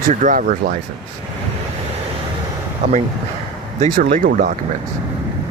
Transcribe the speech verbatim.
It's your driver's license. I mean, these are legal documents.